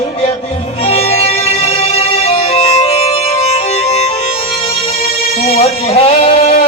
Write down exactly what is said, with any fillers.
બેટી